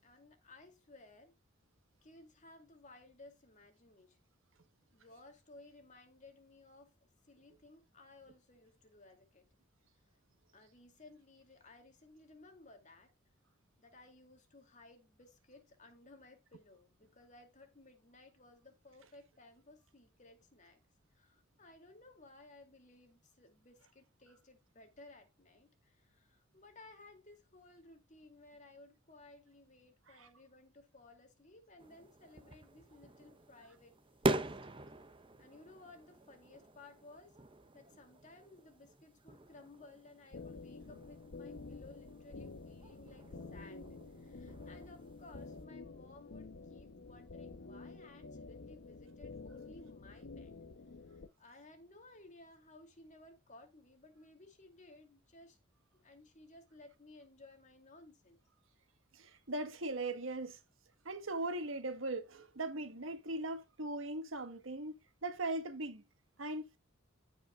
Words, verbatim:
And I swear, kids have the wildest imagination. Your story reminded me of silly thing I also used to do as a kid. Uh, recently, I recently remember that that I used to hide biscuits under my pillow because I thought midnight was the perfect time for secret snacks. I don't know why I believed s- biscuit tasted better at night, but I had this whole routine where I would quietly wait for everyone to fall asleep and then celebrate this little private feast. And you know what the funniest part was? That sometimes the biscuits would crumble and I would wake up with my pillow literally feeling like sand. And of course, my mom would keep wondering why ants suddenly visited only my bed. I had no idea how she never caught me, but maybe she did just and she just let me enjoy my nonsense. That's hilarious and so relatable. The midnight thrill of doing something that felt big and